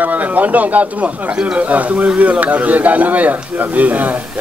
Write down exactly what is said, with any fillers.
Wandong ka tuma. Ka tuma biela. Ka biela.